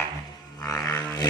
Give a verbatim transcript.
(no speech)